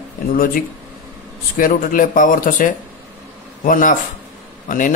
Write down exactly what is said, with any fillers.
એનું logic. Square root એટલે power થશે વન હાફ અને